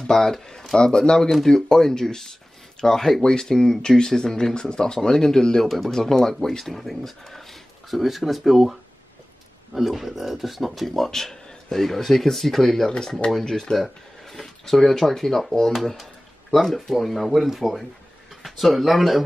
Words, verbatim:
bad. Uh, but now we're going to do orange juice. Uh, I hate wasting juices and drinks and stuff, so I'm only going to do a little bit because I don't like wasting things. So we're just going to spill a little bit there, just not too much. There you go. So you can see clearly that there's some orange juice there. So we're going to try and clean up on the laminate flooring now, wooden flooring. So laminate and